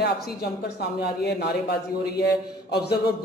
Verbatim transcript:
आपसी जमकर सामने आ रही है, नारेबाजी हो रही है, ऑब्जर्वर